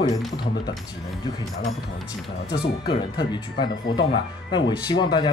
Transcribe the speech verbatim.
会员不同的等级呢，你就可以拿到不同的积分哦。这是我个人特别举办的活动啦，那我希望大家